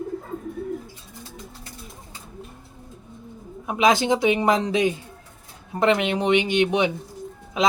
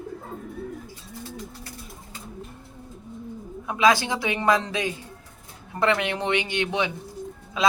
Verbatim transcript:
Ang flashing ko tuwing Monday. Siyempre may umuwing ibon.